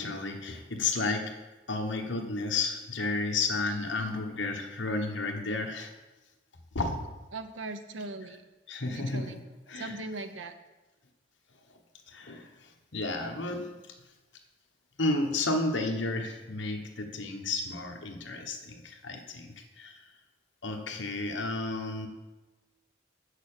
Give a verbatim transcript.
Actually, it's like, oh my goodness, there is an hamburger running right there. Of course, totally, literally, something like that. Yeah, but mm, some danger make the things more interesting, I think. Okay, um,